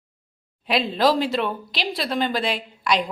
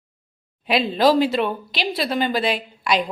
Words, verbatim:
Hello મિત્રો, કેમ છો તમે બધાય? આઈ